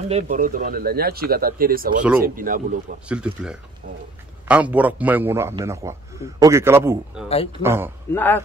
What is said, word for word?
S'il te plaît. En bora kuma ngono amena quoi. OK, Kalabou. Ah.